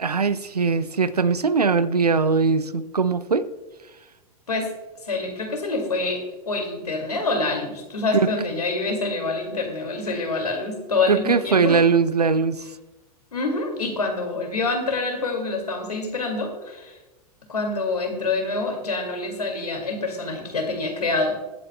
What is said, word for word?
Ay, sí, es cierto, a mí se me había olvidado eso. ¿Cómo fue? Pues se le, creo que se le fue o el internet o la luz. Tú sabes que Creo que, donde ella vive se le va el internet o se le va la luz todo al creo que mismo fue tiempo. la luz, la luz. Ujú. Y cuando volvió a entrar el juego, que lo estábamos ahí esperando, cuando entró de nuevo ya no le salía el personaje que ya tenía creado.